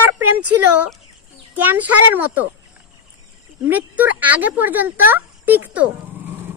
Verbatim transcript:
তার প্রেম ছিল ক্যান্সারের মতো, মৃত্যুর আগে পর্যন্ত টিকতো।